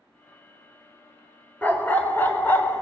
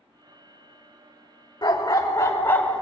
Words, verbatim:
(no speech)